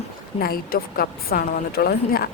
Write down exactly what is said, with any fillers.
Knight of cups ആണ് വന്നിട്ടുള്ളത്.